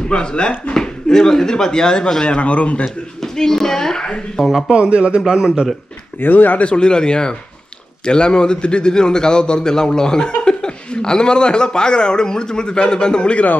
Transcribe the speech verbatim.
எதிர்பார்த்தியா எதிர்பார்க்கலையா நாங்கள் வருவோம்ட்டு அவங்க அப்பா வந்து எல்லாத்தையும் பிளான் பண்ணிட்டாரு. எதுவும் யார்கிட்ட சொல்லிடாதீங்க, எல்லாமே வந்து திடீர் திடீர்னு வந்து கதவை திறந்து எல்லாம் உள்ள வாங்க. அந்த மாதிரி தான் எல்லாம் பார்க்குறாங்க, அப்படியே முழிச்சு முழிச்சு பேந்து பேந்து முழிக்கிறான்.